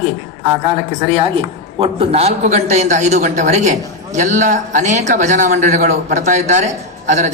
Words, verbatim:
ಆ ಕಾಲಕ್ಕೆ ಸರಿಯಾಗಿ ಒಟ್ಟು ನಾಲ್ಕು ಗಂಟೆಯಿಂದ ಐದು ಗಂಟೆವರೆಗೆ ಎಲ್ಲ ಅನೇಕ ಭಜನಾ ಮಂಡಳಿಗಳು ಬರ್ತಾ ಇದ್ದಾರೆ. ಅದರ